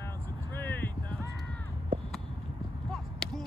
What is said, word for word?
Thousand, three thousand.